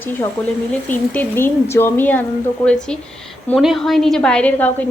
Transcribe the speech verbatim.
সকলে মিলে তিনটে দিন জমিয়ে আনন্দ করেছি। মনে হয়নি যে বাইরের কাউকে